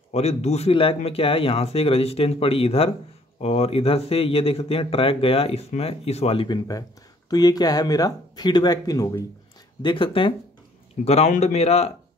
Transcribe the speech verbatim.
और ये दूसरी लैग में क्या है, यहाँ से एक रेजिस्टेंस पड़ी इधर और इधर से ये देख सकते हैं ट्रैक गया इसमें इस वाली पिन पे। तो ये क्या है, मेरा फीडबैक पिन हो गई। देख सकते हैं ग्राउंड मेरा